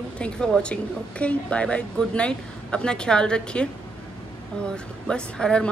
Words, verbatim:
Thank you for watching. Okay bye bye, good night, अपना ख्याल रखिए और बस हर हर